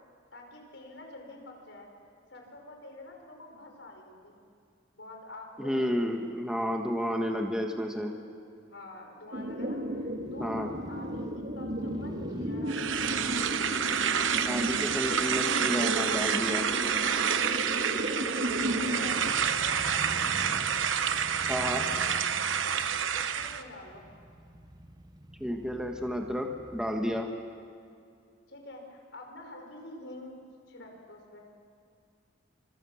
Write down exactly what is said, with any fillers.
ताकि तेल ना जल्दी पक जाए। सरसों का तेल है ना, तो वो भस आ रही होगी बहुत, आग बहुत तेज है। हम्म, हाँ धुआं आने लग गया इसमें से। हाँ धुआं लगा ना, तो हाँ, आधी एक कप चम्मच जीरा डाल दो। आधी से कम चम्मच जीरा, हाँ डाल दिया। उसके बाद हाँ हाँ, अदरक लहसुन डालो। ठीक है, लहसुन अदरक डाल दिया। ठीक है, अब ना हल्की सी हींग छिड़क दो उस पे।